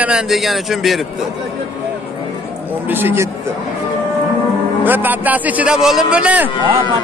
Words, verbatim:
men degan uchun beribdi. o'n beshga ketdi. Va pattasi ichida bo'ldimi buni? Ha,